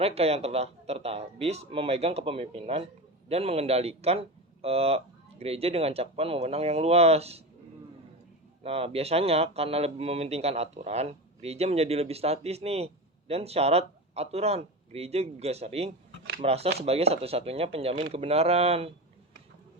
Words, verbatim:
Mereka yang telah tertabis memegang kepemimpinan dan mengendalikan uh, gereja dengan cakupan wewenang yang luas. Nah, biasanya karena lebih mementingkan aturan, gereja menjadi lebih statis nih. Dan syarat aturan, gereja juga sering merasa sebagai satu-satunya penjamin kebenaran.